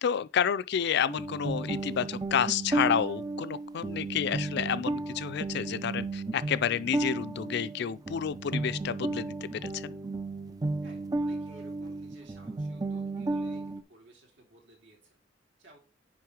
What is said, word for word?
তো কারোর কি এমন কোনো ইতিবাচক কাজ ছাড়াও কোনো ক্ষণে কি আসলে এমন কিছু হয়েছে যে ধরেন একেবারে নিজের উদ্যোগেই কেউ পুরো পরিবেশটা বদলে দিতে পেরেছেন? হ্যাঁ, অনেকেই এরকম নিজের সাহসী উদ্যোগ এগুলোই কিন্তু পরিবেশ আসলে বদলে দিয়েছেন। যেমন